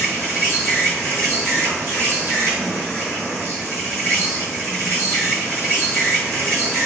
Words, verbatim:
(no speech)